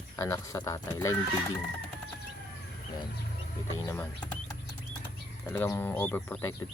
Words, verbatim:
anak sa tatay, line breeding. Yan, kita nyo naman, talagang overprotected